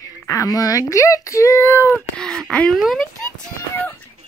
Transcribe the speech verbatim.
I'm gonna get you. I'm gonna get you.